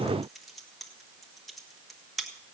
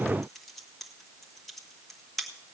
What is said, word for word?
(no speech)